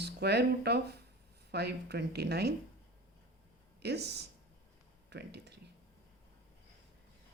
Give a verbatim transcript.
square root of five twenty-nine is twenty-three.